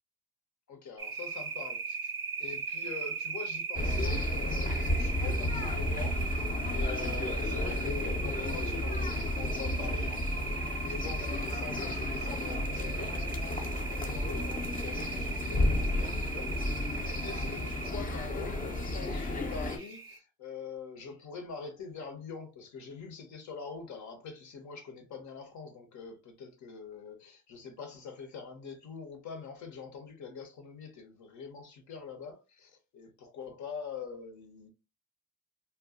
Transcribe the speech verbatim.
OK, alors ça, ça me parle et puis, heu, tu vois, j'y pensais, heu, parce que je suis pote un petit peu loin et heu et c'est vrai que bon, les Indiens, ils ont ils ont pas parlé, mais bon, c'est des descendants c'est des descendants musulmans, ils ont ils ont il y a des musulmans qui habitent là. Est-ce que tu crois qu'un jour, si sur Paris, heu, je pourrais m'arrêter vers Lyon? Parce que j'ai vu que c'était sur la route. Alors après, tu sais, moi, je connais pas bien la France, donc euh, peut-être que je sais pas si ça fait faire un détour ou pas, mais en fait, j'ai entendu que la gastronomie était vraiment super là-bas. Et pourquoi pas euh, y-